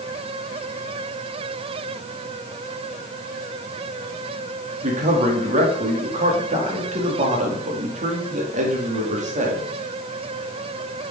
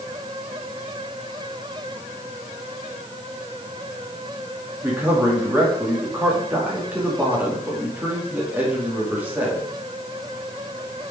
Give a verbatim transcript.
Recovering directly, the cart dived to the bottom, but returned to the edge of the river steady.